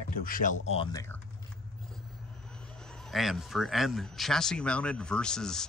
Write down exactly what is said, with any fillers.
shell on there. And for and chassis mounted versus